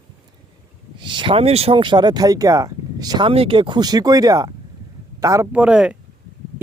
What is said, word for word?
স্বামীর সংসারে থাইকা স্বামীকে খুশি কইরা তারপরে